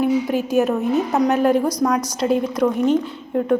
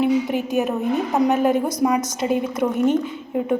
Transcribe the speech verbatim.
ನಿಮ್ಮ ಪ್ರೀತಿಯ ರೋಹಿಣಿ. ತಮ್ಮೆಲ್ಲರಿಗೂ smart study with Rohini YouTube